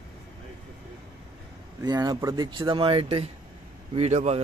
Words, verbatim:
ഞാൻ അപ്രതീക്ഷിതമായിട്ട് വീഡിയോ പകർത്തി.